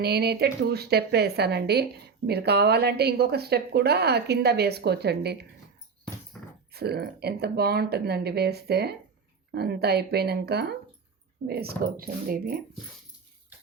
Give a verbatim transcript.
నేనైతే two step వేసానండి. మీరు కావాలంటే ఇంకొక స్టెప్ కూడా కింద వేసుకోవచ్చండి. ఎంత బాగుంటుందండి వేస్తే. అంతా అయిపోయాక వేసుకోవచ్చండి ఇది.